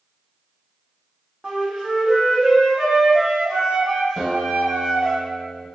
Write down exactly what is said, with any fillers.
(no speech)